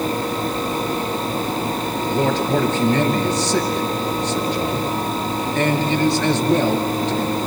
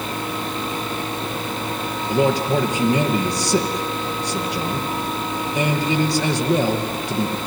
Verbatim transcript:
A large part of humanity is sick, said John, and it is as well to be